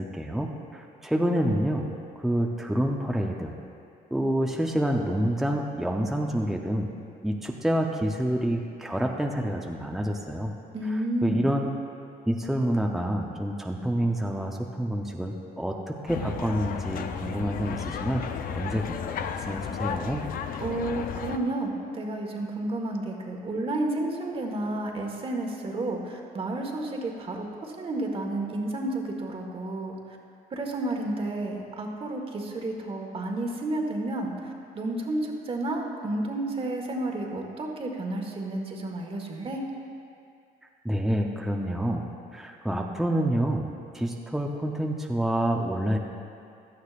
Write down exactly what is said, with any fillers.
볼게요. 최근에는요, 그 드론 퍼레이드, 또 실시간 농장 영상 중계 등 이 축제와 기술이 결합된 사례가 좀 많아졌어요. 그 음. 이런 디지털 문화가 좀 전통 행사와 소통 방식을 어떻게 바꿨는지 궁금한 점 있으시면 언제든 말씀해 주세요. 어 우선요. 내가 요즘 궁금한 게 그 온라인 생중계나 에스엔에스로 마을 소식이 바로 퍼지는 게 나는 인상적이더라고. 그래서 말인데 앞으로 기술이 더 많이 스며들면 농촌 축제나 공동체 생활이 어떻게 변할 수 있는지 좀 알려줄래? 네, 그럼요. 그 앞으로는요, 디지털 콘텐츠와 온라인